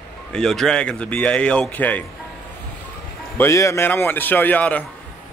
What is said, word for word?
and your dragons will be a-okay. But yeah, man, I wanted to show y'all the